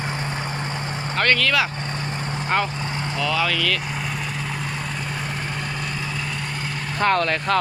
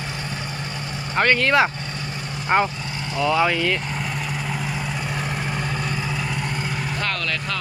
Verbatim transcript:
เอาอย่างนี้ป่ะเอาอ๋อเอาอย่างนี้ข้าวอะไรข้าว